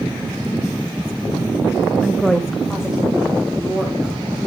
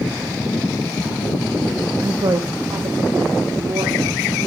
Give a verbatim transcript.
I'm going to deposit the water.